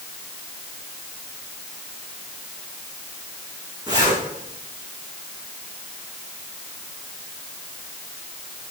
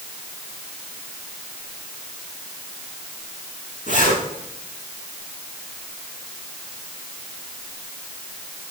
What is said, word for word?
(no speech)